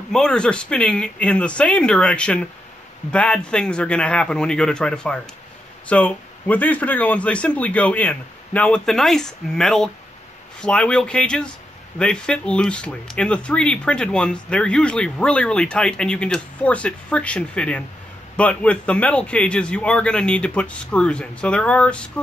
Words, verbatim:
motors are spinning in the same direction, bad things are going to happen when you go to try to fire it. So with these particular ones, they simply go in. Now with the nice metal flywheel cages, they fit loosely. In the three D printed ones, they're usually really, really tight and you can just force it friction fit in. But with the metal cages, you are going to need to put screws in. So there are screws